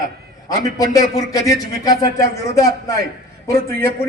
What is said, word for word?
आम्ही पंढरपूर कधीच विकासाच्या विरोधात नाही, परंतु एकूण